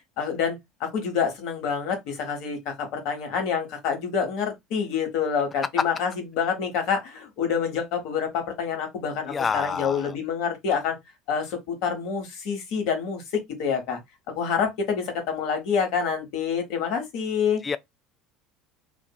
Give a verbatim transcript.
Eee, dan aku juga senang banget bisa kasih Kakak pertanyaan yang Kakak juga ngerti gitu loh, Kak. Terima kasih banget nih Kakak udah menjawab beberapa pertanyaan aku, bahkan aku sekarang jauh Iya. lebih mengerti akan, eee, seputar musisi dan musik gitu ya, Kak. Aku harap kita bisa ketemu lagi ya, Kak, nanti. Terima kasih. Iya.